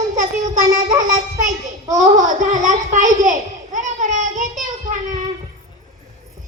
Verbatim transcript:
तुमचा पिऊखाना झालाच पाहिजे. हो हो झालाच पाहिजे. बरोबर घेते उखाणा.